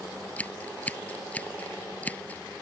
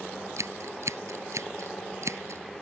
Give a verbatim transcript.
(no speech)